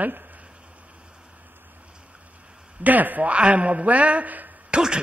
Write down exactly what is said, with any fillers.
Right? Therefore, I am aware totally.